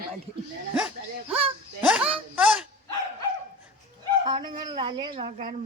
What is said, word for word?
ആണുങ്ങൾ